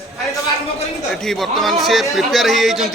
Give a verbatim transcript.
एठी वर्तमान से प्रिपेयर